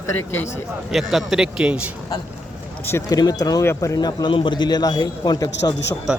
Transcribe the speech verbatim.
एकाहत्तर एक्क्याऐंशी. शेतकरी मित्रांनो, व्यापाऱ्यांनी आपला नंबर दिलेला आहे, कॉन्टॅक्ट साधू शकता.